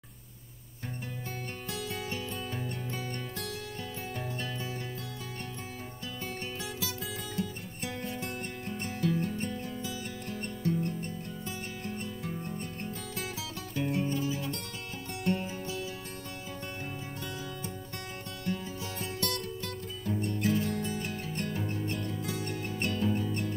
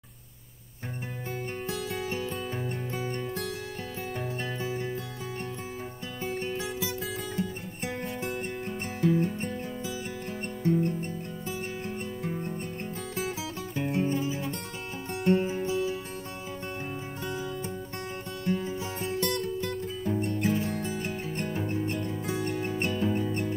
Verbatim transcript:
(no speech)